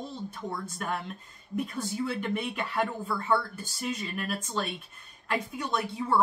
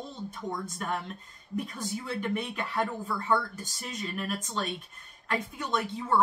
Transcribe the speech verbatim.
cold towards them because you had to make a head over heart decision, and it's like, I feel like you were